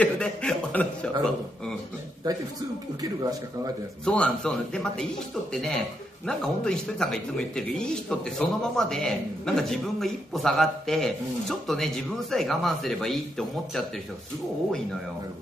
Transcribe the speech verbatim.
いうねお話を。なるほど。大体普通受ける側しか考えてないですもんね。そうなんですそうなんです。でまたいい人ってね、なんか本当にひとりさんがいつも言ってるけど、いい人ってそのままでなんか自分が一歩下がって、ちょっとね自分さえ我慢すればいいって思っちゃってる人がすごい多いのよ。